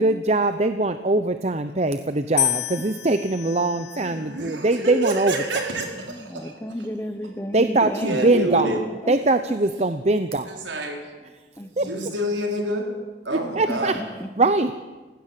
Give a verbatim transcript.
good job, they want overtime pay for the job because it's taking them a long time to do it. They, they want overtime. I come get everything. They thought you been gone. They thought you was gonna been gone. You still here, nigga? Oh, God. Right.